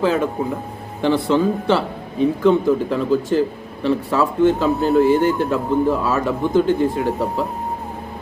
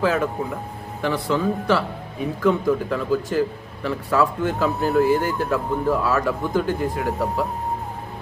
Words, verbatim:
అడగకుండా తన సొంత ఇన్కమ్ తోటి తనకు వచ్చే తనకు సాఫ్ట్వేర్ కంపెనీలో ఏదైతే డబ్బు ఉందో ఆ డబ్బుతోటి చేసాడే తప్ప